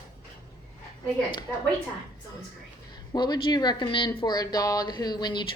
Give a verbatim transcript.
And again, that wait time is always great. What would you recommend for a dog who, when you